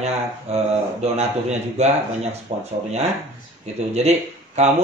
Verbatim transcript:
banyak uh, donaturnya juga, banyak sponsornya gitu. Jadi kamu